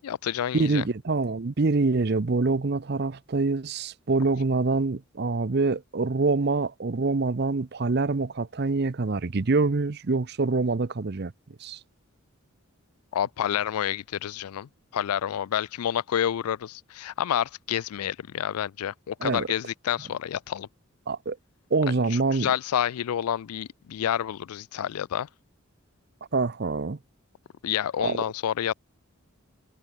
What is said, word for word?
Yatacaksın Bir, yiyeceksin. ge- tamam bir gece Bologna taraftayız. Bologna'dan abi Roma, Roma'dan Palermo Catania'ya kadar gidiyor muyuz? Yoksa Roma'da kalacak mıyız? Abi Palermo'ya gideriz canım. Palermo. Belki Monaco'ya uğrarız. Ama artık gezmeyelim ya bence. O kadar Evet. gezdikten sonra yatalım. Abi, o Bence şu zaman güzel sahili olan bir, bir yer buluruz İtalya'da. aha, Ya abi, ondan sonra yat.